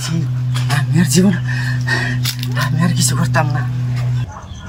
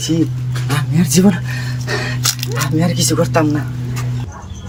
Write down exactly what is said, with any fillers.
আমি আর জীবন আমি আর কিছু করতাম না।